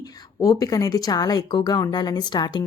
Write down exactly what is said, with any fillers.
ఓపిక అనేది చాలా ఎక్కువగా ఉండాలని స్టార్టింగ్